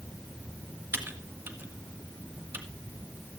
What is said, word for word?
(no speech)